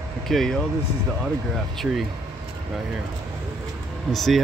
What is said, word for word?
Okay, y'all, this is the autograph tree right here. You see